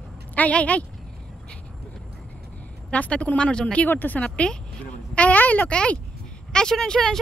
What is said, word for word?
এই এই এই রাস্তায় তো কোনো মানুষজন নাই, কি করতেছেন আপনি? এই এই লোক, এই এই শুনেন শুনেন